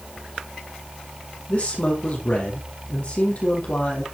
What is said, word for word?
This smoke was red, and seemed to imply